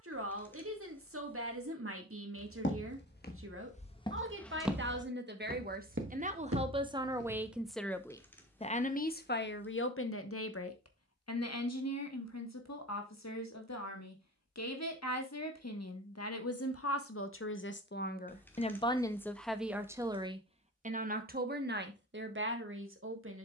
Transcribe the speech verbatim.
After all, it isn't so bad as it might be, Mater dear, she wrote. I'll get five thousand at the very worst, and that will help us on our way considerably. The enemy's fire reopened at daybreak, and the engineer and principal officers of the army gave it as their opinion that it was impossible to resist longer. An abundance of heavy artillery, and on October ninth, their batteries opened